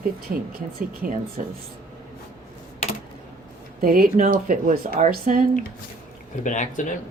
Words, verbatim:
fifteen, Quincy, Kansas. They didn't know if it was arson. Could have been accident.